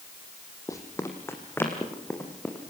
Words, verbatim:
(no speech)